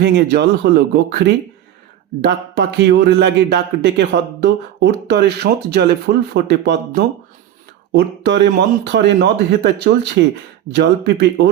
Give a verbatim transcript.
ভেঙে জল হলো গোখরি। ডাক পাখি ওর লাগে ডাক ডেকে হদ্দ, উত্তরে সোঁত জলে ফুল ফোটে পদ্ম। উত্তরে মন্থরে নদ হেতা চলছে, জলপিপি ওর